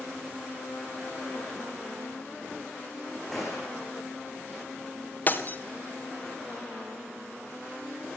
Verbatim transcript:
(no speech)